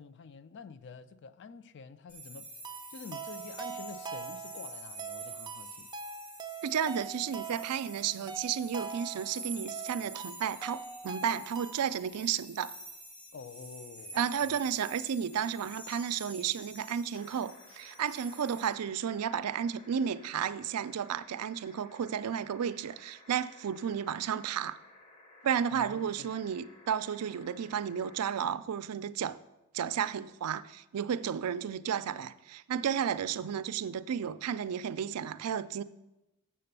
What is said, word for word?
攀岩，那你的这个安全它是怎么？就是你这些安全的绳是挂在哪里的？我就很好奇。是这样的，就是你在攀岩的时候，其实你有根绳是跟你下面的同伴，他同伴他会拽着那根绳的。哦。然后他会拽根绳，而且你当时往上攀的时候，你是有那个安全扣。安全扣的话，就是说你要把这安全，你每爬一下，你就要把这安全扣扣在另外一个位置，来辅助你往上爬。不然的话，如果说你到时候就有的地方你没有抓牢，或者说你的脚脚下很滑，你就会整个人就是掉下来。那掉下来的时候呢，就是你的队友看着你很危险了，他要紧